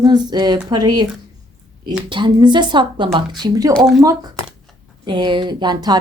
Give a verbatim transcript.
e, parayı e, kendinize saklamak, cimri olmak, e, yani